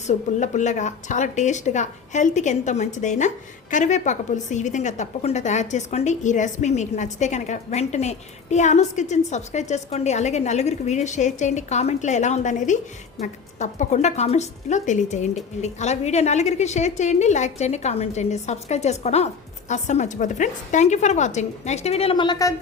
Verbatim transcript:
So పుల్ల పుల్లగా చాలా టేస్ట్గా హెల్త్కి ఎంతో మంచిదైన కరివేపాకు పులుసు ఈ విధంగా తప్పకుండా తయారు చేసుకోండి. ఈ రెసిపీ మీకు నచ్చితే కనుక వెంటనే టీ అనూస్ కిచెన్ సబ్స్క్రైబ్ చేసుకోండి. అలాగే నలుగురికి వీడియో షేర్ చేయండి. కామెంట్లో ఎలా ఉందనేది నాకు తప్పకుండా కామెంట్స్లో తెలియజేయండి. అలా వీడియో నలుగురికి షేర్ చేయండి, లైక్ చేయండి, కామెంట్ చేయండి. సబ్స్క్రైబ్ చేసుకోవడం అస్సలు మర్చిపోద్దు friends. Thank you for watching. Next వీడియోలో మళ్ళీ